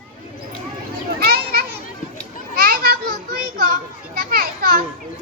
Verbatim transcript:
এই বাবলু তুই কো এটা খাইছস